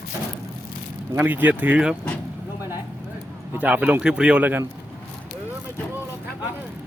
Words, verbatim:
งั้นขี้เกียจถือครับลงไปไหนจะเอาไปลงคลิปเรียวแล้วกัน